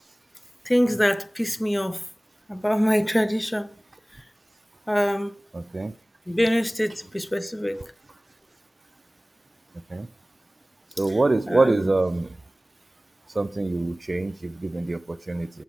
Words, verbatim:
Things that piss me off about my tradition. Um, Okay. Benue State to be specific. Okay. So what is what is um something you would change if given the opportunity?